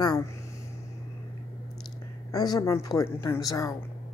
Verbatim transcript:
Now, as I'm putting things out,